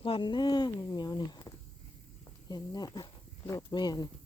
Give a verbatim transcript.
วันหน้าเหมียวเนี่ยเห็นแล้วลูกแม่เนี่ย